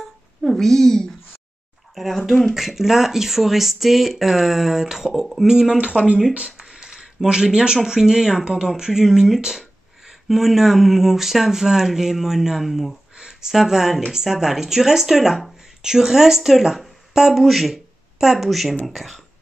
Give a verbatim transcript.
Oui. Alors donc, là, il faut rester euh, trois, minimum trois minutes. Bon, je l'ai bien shampouiné hein, pendant plus d'une minute. Mon amour, ça va aller, mon amour. Ça va aller, ça va aller. Tu restes là. Tu restes là. Pas bouger. Pas bouger, mon cœur.